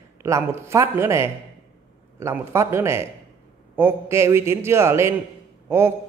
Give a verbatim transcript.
Làm một phát nữa này. Làm một phát nữa này. Ok, uy tín chưa? Lên. Ok,